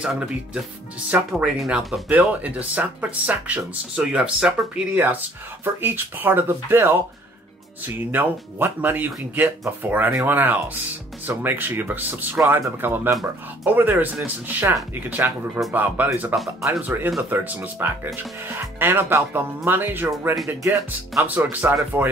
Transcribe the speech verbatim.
I'm going to be separating out the bill into separate sections, so you have separate P D Fs for each part of the bill, so you know what money you can get before anyone else. So make sure you subscribe and become a member. Over there is an instant chat. You can chat with your buddies about the items that are in the third stimulus package and about the monies you're ready to get. I'm so excited for you.